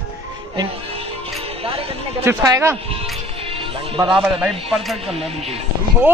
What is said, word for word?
Chips खाएगा? बराबर है भाई, परफेक्ट करना है बिल्कुल।